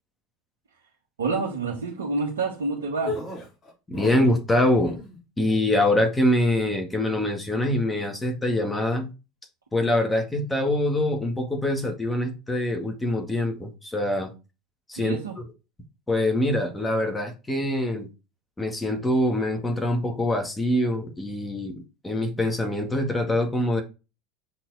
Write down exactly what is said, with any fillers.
Hola José Francisco, ¿cómo estás? ¿Cómo te va? Bien, Gustavo. Y ahora que me, que me lo mencionas y me haces esta llamada, pues la verdad es que he estado un poco pensativo en este último tiempo. O sea, ¿Y siento, eso? pues mira, la verdad es que me siento, me he encontrado un poco vacío y en mis pensamientos he tratado como de